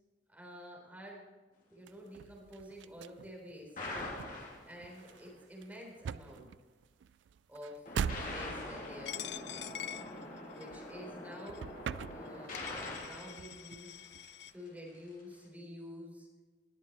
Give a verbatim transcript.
uh, are, you know, decomposing all of their waste, and it's immense amount of waste that they are producing, which is now uh, now being used to reduce, reuse,